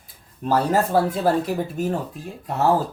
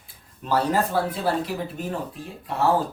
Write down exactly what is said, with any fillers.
Minus one से one के between होती है, कहाँ होती है?